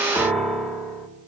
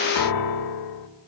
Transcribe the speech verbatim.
(no speech)